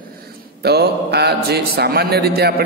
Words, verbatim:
तो आ जे सामान्य रीते આપણે